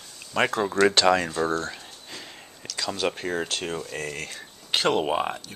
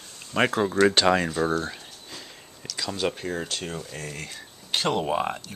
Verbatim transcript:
Microgrid tie inverter. It comes up here to a kilowatt. You